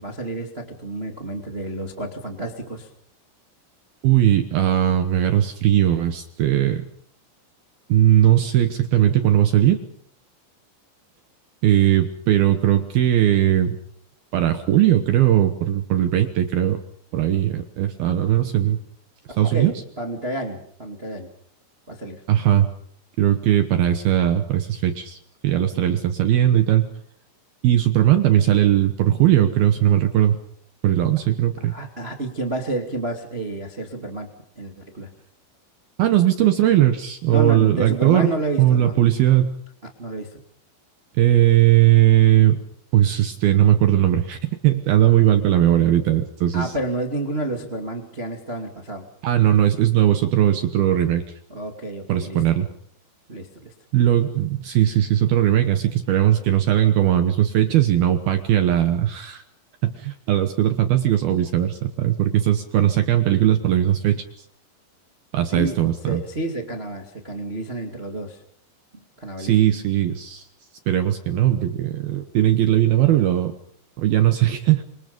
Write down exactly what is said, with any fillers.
Va a salir esta que tú me comentas de los Cuatro Fantásticos. Uy, ah, me agarras frío. Este, no sé exactamente cuándo va a salir, eh, pero creo que para julio, creo, por, por el veinte, creo, por ahí, eh, está, al menos en Ah, Estados ok, Unidos. para mitad de año, para mitad de año va a salir. Ajá, creo que para esa, para esas fechas, que ya los trailers están saliendo y tal. Y Superman también sale el, por julio, creo, si no mal recuerdo. Por el once, creo, por ahí. Ah, ah, ¿y quién va a ser, quién va a eh, hacer Superman en la película? Ah, ¿no has visto los trailers? No, ¿O no, el de Superman no actor? lo he ¿O visto, la no. publicidad? Ah, no lo he visto. Eh, pues este, no me acuerdo el nombre. Anda muy mal con la memoria ahorita. Ah, Entonces, pero no es ninguno de los Superman que han estado en el pasado. ah, no, no, es, es nuevo, es otro, es otro remake, Ok, ok, por así listo. ponerlo. Listo, listo. Lo, sí, sí, sí, es otro remake, así que esperemos que no salgan como a mismas fechas y no opaque a la, a los Cuatro Fantásticos o viceversa, ¿sabes? Porque estas, cuando sacan películas por las mismas fechas, pasa esto Sí, se, bastante. sí, se, cana- se canibalizan entre los dos. Sí, Canibalizan. sí, es- esperemos que no, porque tienen que irle bien a Marvel o, o ya no sé qué.